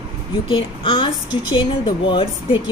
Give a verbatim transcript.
You can ask to channel the words that